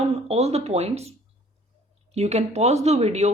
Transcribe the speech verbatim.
all the points. You can pause the video